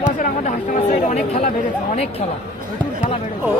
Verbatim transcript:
বছর আমাদের হাসপাতাল অনেক খেলা বেড়েছে, অনেক খেলা, প্রচুর খেলা বেড়েছে।